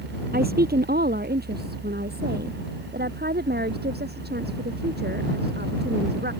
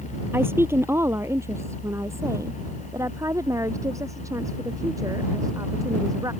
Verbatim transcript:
I speak in all our interests when I say that our private marriage gives us a chance for the future as opportunities arise.